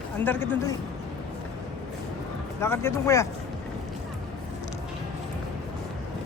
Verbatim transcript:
Andar ka dun, dali. Lakad ka dun, kuya.